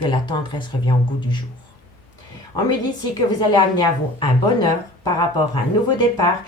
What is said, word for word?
que la tendresse revient au goût du jour. On me dit ici que vous allez amener à vous un bonheur par rapport à un nouveau départ